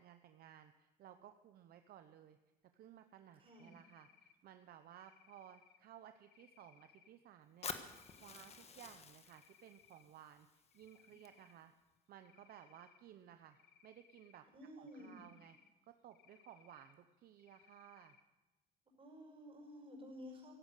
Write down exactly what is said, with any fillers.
งานแต่งงานเราก็คุมไว้ก่อนเลยแต่เพิ่งมาตระหนักค่เนี่ยแหละค่ะมันแบบว่าพอเข้าอาทิตย์ที่สององอาทิตย์ที่สามเนี่ยคว้าทุกอย่างเลยค่ะที่เป็นของหวานยิ่งเครียดนะคะมันก็แบบว่ากินน่ะค่ะไม่ได้กินแบบอืแค่ของคาวไงม ก็ตบด้วยของหวานทุกทีอะค่ะ อ๋อๆตรงนี้เข้า